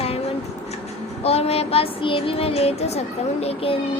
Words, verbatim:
diamond, और मेरे पास ये भी मैं ले तो सकता हूँ, लेकिन